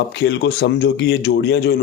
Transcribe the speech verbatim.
आप खेल को समझो कि ये जोड़ियां जो